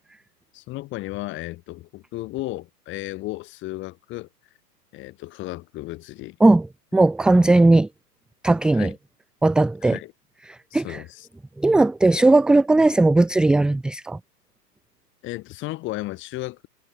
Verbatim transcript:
その子には、えっと、国語、英語、数学、えっと、科学、物理。うん、もう完全に多岐にわたって。はい、そうです。今って小学ろくねん生も物理やるんですか？えっと、その子は今、中学